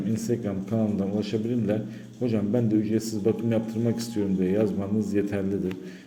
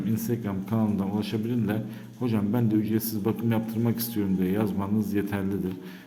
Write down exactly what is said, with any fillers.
Instagram kanalından ulaşabilirler. Hocam ben de ücretsiz bakım yaptırmak istiyorum diye yazmanız yeterlidir.